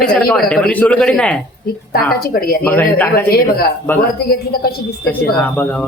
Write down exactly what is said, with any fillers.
पण सुरू कडी नाही ताकाची कडी आहे. हे बघा वरती घेतली तर कशी दिसते बघा.